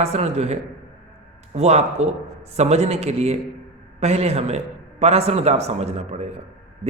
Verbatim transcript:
परासरण जो है वो आपको समझने के लिए पहले हमें परासरण दाब समझना पड़ेगा।